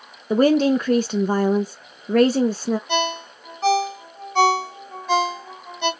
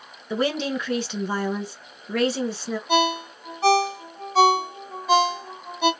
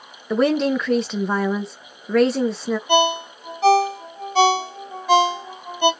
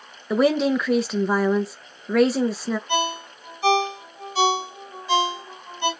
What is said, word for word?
The wind increased in violence, raising the snow.